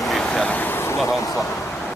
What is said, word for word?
Sielläkin Sula Hansa